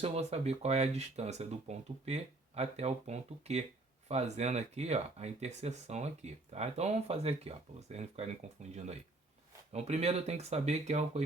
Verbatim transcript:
eu vou saber qual é a distância do ponto P até o ponto Q, fazendo aqui, ó, a interseção aqui, tá? Então vamos fazer aqui, ó, para vocês não ficarem confundindo aí. Então primeiro eu tenho que saber que é o